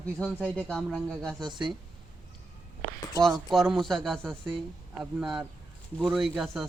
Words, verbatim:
পিছন সাইডে কামরাঙ্গা গাছ আছে, করমচা গাছ আছে, আপনার বড়ই গাছ